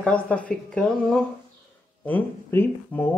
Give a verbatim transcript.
A casa tá ficando um primor.